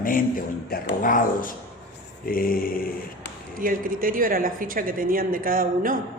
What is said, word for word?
o interrogados. Eh, ¿Y el criterio era la ficha que tenían de cada uno?